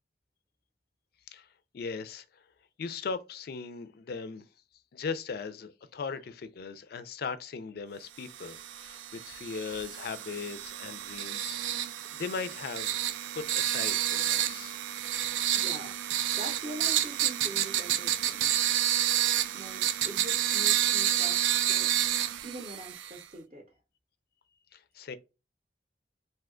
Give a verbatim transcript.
Yes, you stop seeing them just as authority figures and start seeing them as people with fears, habits, and dreams they might have put aside for us. Yeah, that realization changes everything. Like, it just makes me softer even when I'm frustrated. Same.